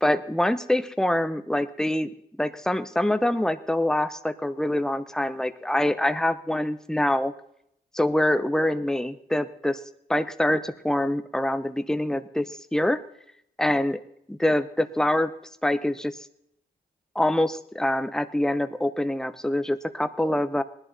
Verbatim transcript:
But once they form, like they like some some of them like they'll last like a really long time. Like I I have ones now. So we're we're in May. The the spike started to form around the beginning of this year, and the the flower spike is just almost um, at the end of opening up. So there's just a couple of uh,